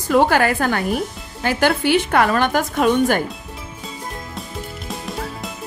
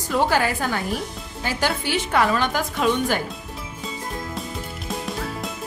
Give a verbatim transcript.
Slow करायचा नाही, नाहीतर फिश कालवणातच खळून जाईल।